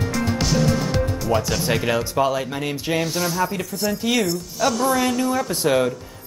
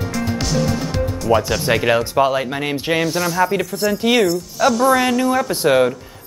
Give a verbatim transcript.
What's up, Psychedelic Spotlight? My name's James, and I'm happy to present to you a brand new episode